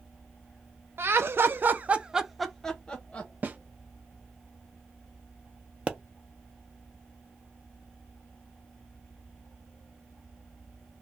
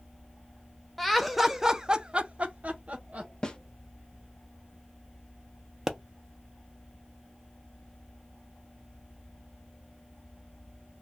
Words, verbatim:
(no speech)